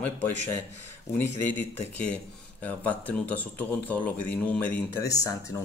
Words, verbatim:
E poi c'è Unicredit che eh, va tenuta sotto controllo per i numeri interessanti non